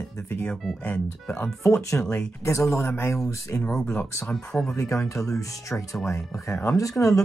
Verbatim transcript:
the video will end. But unfortunately, there's a lot of males in Roblox, so I'm probably going to lose straight away. Okay, I'm just gonna look